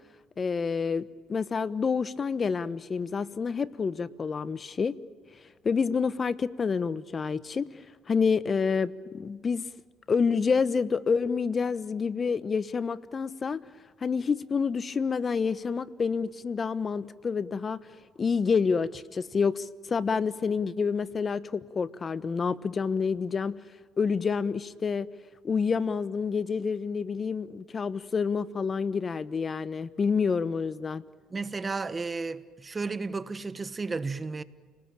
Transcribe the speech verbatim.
Ee, mesela doğuştan gelen bir şeyimiz aslında hep olacak olan bir şey. Ve biz bunu fark etmeden olacağı için hani e, biz öleceğiz ya da ölmeyeceğiz gibi yaşamaktansa hani hiç bunu düşünmeden yaşamak benim için daha mantıklı ve daha iyi geliyor açıkçası. Yoksa ben de senin gibi mesela çok korkardım. Ne yapacağım, ne edeceğim, öleceğim işte uyuyamazdım geceleri ne bileyim kabuslarıma falan girerdi yani. Bilmiyorum o yüzden. Mesela e, şöyle bir bakış açısıyla düşünmeye